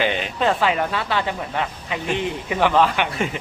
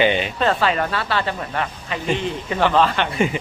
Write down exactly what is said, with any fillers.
เผื่อใส่แล้วหน้าตาจะเหมือนแบบไคลี่ขึ้นมาบ้าง